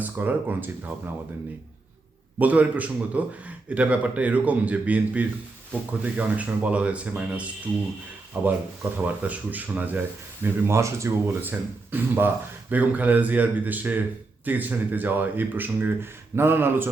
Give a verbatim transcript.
করার কোনো চিন্তাভাবনা আমাদের নেই। বলতে পারি প্রসঙ্গত এটা ব্যাপারটা এরকম যে বিএনপির পক্ষ থেকে অনেক সময় বলা হয়েছে মাইনাস টু, আবার কথাবার্তা সুর শোনা যায়, বিএনপির মহাসচিবও বলেছেন, বা বেগম খালেদা জিয়ার বিদেশে চিকিৎসা নিতে যাওয়া এই প্রসঙ্গে নানান আলোচনা